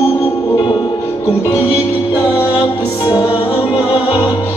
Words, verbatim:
Kung di kita kasama,